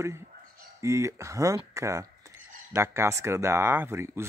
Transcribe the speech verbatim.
e arranca da casca da árvore os